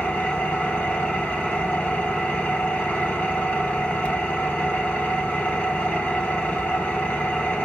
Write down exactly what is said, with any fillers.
(no speech)